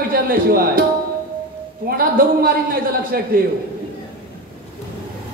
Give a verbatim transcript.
विचारल्याशिवाय तोंडात धरून मारीन नाही तर लक्षात ठेव.